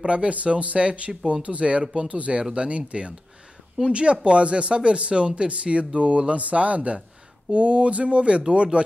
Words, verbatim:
para a versão sete ponto zero ponto zero da Nintendo. Um dia após essa versão ter sido lançada, o desenvolvedor do